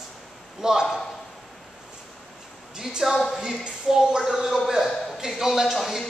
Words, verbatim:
Lock it. Detail, hip forward a little bit. Okay, don't let your hip